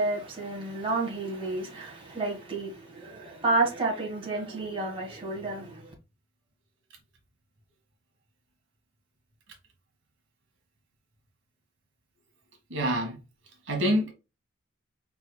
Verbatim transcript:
in long heel ways, like the pass tapping gently on my shoulder. Yeah, I think